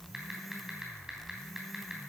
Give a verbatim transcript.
(no speech)